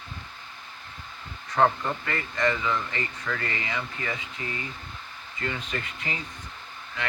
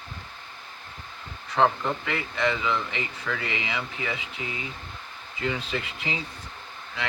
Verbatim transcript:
Tropic update as of eight thirty a m P S T, June sixteenth,